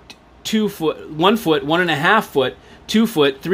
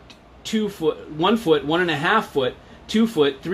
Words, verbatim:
two foot, one foot, one and a half foot, two foot, three